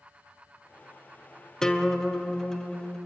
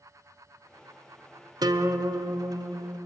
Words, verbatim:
(no speech)